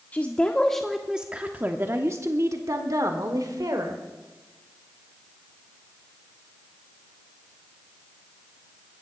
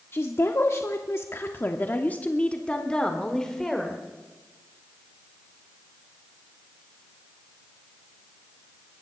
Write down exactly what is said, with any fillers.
She's devilish like Miss Cutler that I used to meet at Dundum, only fairer."